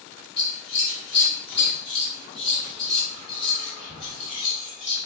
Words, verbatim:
(no speech)